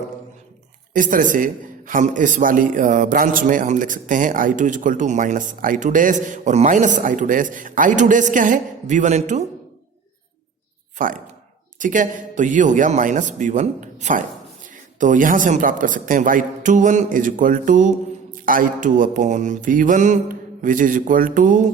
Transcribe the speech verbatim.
इस तरह से हम इस वाली ब्रांच में हम लिख सकते हैं आई two is equal to minus I to dash और minus I to dash. I to dash क्या है? वी वन इंटू फाइव, ठीक है। तो ये हो गया माइनस वी वन फाइव। तो यहां से हम प्राप्त कर सकते हैं Y to one is equal to I two upon we one which is equal to